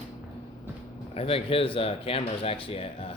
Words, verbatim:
I think his uh, camera is actually a, a